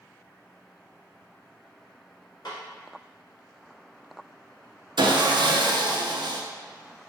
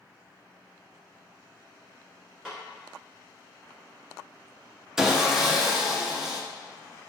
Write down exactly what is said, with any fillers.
(no speech)